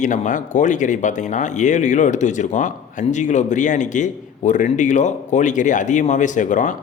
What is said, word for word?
நம்ம கோழிக்கறி பார்த்தீங்கன்னா ஏழு கிலோ எடுத்து வச்சுருக்கோம். அஞ்சு கிலோ பிரியாணிக்கு ஒரு ரெண்டு கிலோ கோழிக்கறி அதிகமாகவே சேர்க்குறோம்.